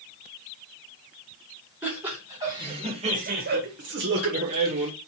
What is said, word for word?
Just looking around one.